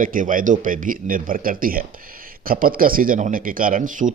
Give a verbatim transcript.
के वायदों पर भी निर्भर करती है। खपत का सीजन होने के कारण सूत